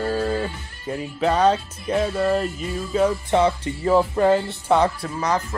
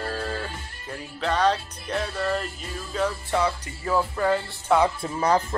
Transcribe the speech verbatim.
Getting back together, you go talk to your friends, talk to my friends.